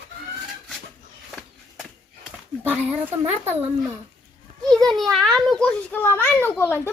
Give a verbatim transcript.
বাইরে তো মারতাম না কি জানি আমি কোশিশ করলাম আর ন করলাম